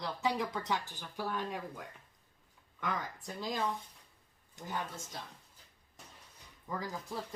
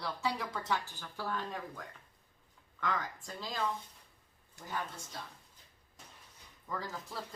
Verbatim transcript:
The finger protectors are flying everywhere. Alright, so now we have this done. We're going to flip this.